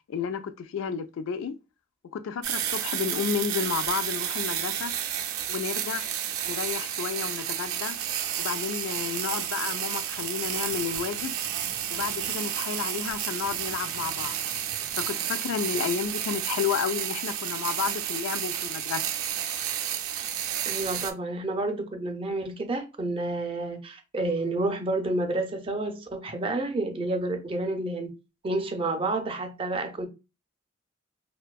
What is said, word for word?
اللي أنا كنت فيها الابتدائي، وكنت فاكرة الصبح بنقوم ننزل مع بعض نروح المدرسة ونرجع نريّح شوية ونتغدى، وبعدين نقعد بقى ماما تخلّينا نعمل الواجب، وبعد كده نتحايل عليها عشان نقعد نلعب مع بعض. فكنت فاكرة إن الأيام دي كانت حلوة أوي، إن إحنا كنا مع بعض في اللعب وفي المدرسة. أيوه طبعًا، إحنا برضه كنا بنعمل كده، كنا آآ نروح برضه المدرسة سوا الصبح بقى، اللي هي جر جيران اللي نمشي مع بعض، حتى بقى كن